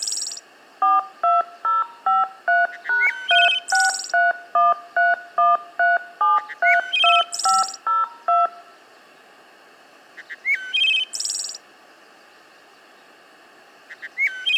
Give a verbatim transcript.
(no speech)